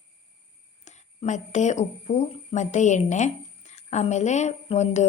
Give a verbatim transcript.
ಮತ್ತು ಉಪ್ಪು ಮತ್ತು ಎಣ್ಣೆ, ಆಮೇಲೆ ಒಂದು